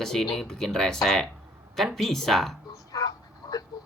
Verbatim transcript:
kesini bikin rese. Kan bisa.